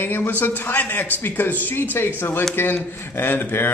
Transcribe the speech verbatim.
It was a Timex because she takes a licking and apparently